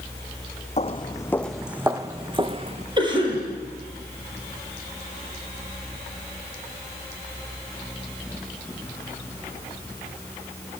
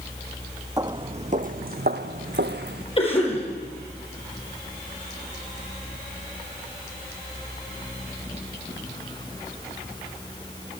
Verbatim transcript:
(no speech)